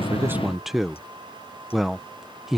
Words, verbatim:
for this one too. Well, he